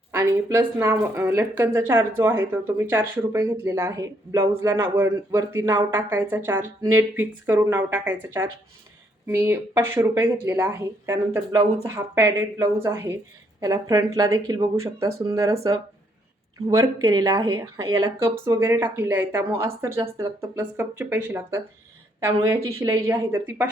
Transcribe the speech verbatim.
आणि प्लस नाव लटकनचा चार्ज जो आहे तो तुम्ही चारशे रुपये घेतलेला आहे. ब्लाऊजला नाव वर वरती नाव टाकायचा चार्ज, नेट फिक्स करून नाव टाकायचा चार्ज मी पाचशे रुपये घेतलेला आहे. त्यानंतर ब्लाऊज हा पॅडेड ब्लाऊज आहे. याला फ्रंटला देखील बघू शकता सुंदर असं वर्क केलेलं आहे. हा याला कप्स वगैरे टाकलेले आहे त्यामुळे अस्तर जास्त लागतं प्लस कपचे पैसे लागतात. त्यामुळे याची शिलाई जी आहे तर ती पाचशे